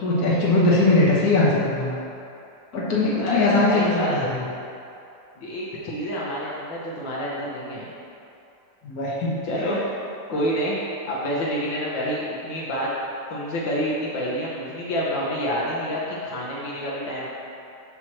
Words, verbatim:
तो एक्चुअली दस ही मिनट है, सही आंसर है वो। बट तुमने इतना ही आसान से नहीं पूछा था। एक तो चीज है हमारे अंदर जो तुम्हारे अंदर नहीं है। भाई चलो कोई नहीं। अब वैसे लेकिन है ना भाई, इतनी बात तुमसे करी, इतनी पहेलियां पूछनी कि अब हमें याद ही नहीं रहा कि खाने पीने का भी टाइम